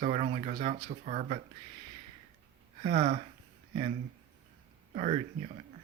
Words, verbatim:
though it only goes out so far. But uh, and or you know,